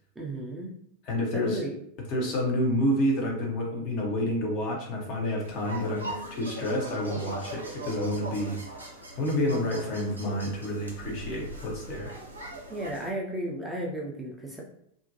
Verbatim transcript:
And if there's Totally. if there's some new movie that I've been w you know, waiting to watch and I finally have time, but I'm too stressed, I won't watch it because I wanna be I wanna be in the right frame of mind to really appreciate what's there. Yeah, I agree. I agree with you because